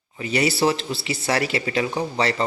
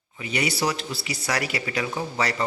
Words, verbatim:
और यही सोच उसकी सारी कैपिटल को वाइप आउट